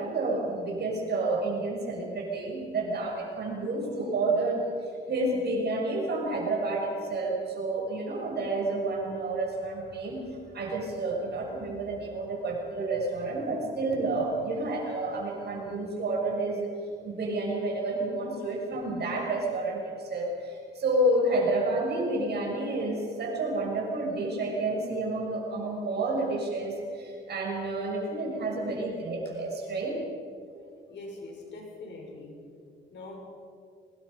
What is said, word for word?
the biggest uh, Indian celebrity that Amir Khan used to order his biryani from Hyderabad itself. So, you know, there is a one uh, restaurant name. I just uh, cannot remember the name of the particular restaurant, but still, uh, you know, uh, Amir Khan used to order his biryani whenever he wants to it from that restaurant itself. So, Hyderabadi biryani is such a wonderful dish, I can see among the, among all the dishes, and uh, literally it has a very great taste, right? Yes, yes, definitely. Now,